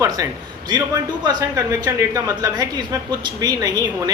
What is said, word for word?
Percent. Zero point two percent convection rate का मतलब है कि इसमें कुछ भी नहीं होने